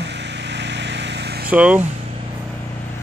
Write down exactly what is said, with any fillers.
So